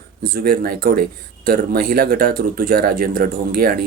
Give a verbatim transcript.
जुबेर नायकवडे, तर महिला गटात ऋतुजा राजेंद्र ढोंगे आणि